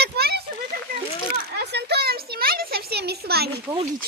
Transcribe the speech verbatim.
Так понял, что вы как-то с Антоном снимали со всеми с вами?